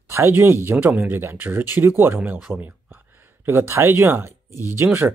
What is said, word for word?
台军已经证明这点，只是驱离过程没有说明啊。这个台军啊，已经是